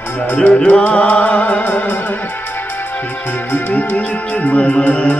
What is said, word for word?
Let her cry. She, she, she, she, she, she,